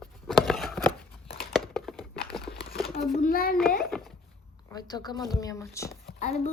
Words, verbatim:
Bunlar ne? Ay takamadım yamaç. Hani bu